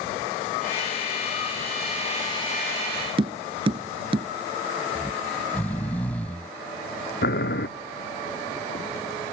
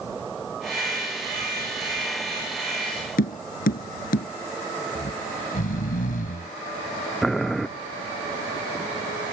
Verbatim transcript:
(no speech)